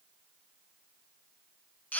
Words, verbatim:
(no speech)